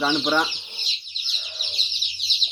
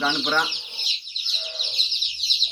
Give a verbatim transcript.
அனுப்புகிறேன்.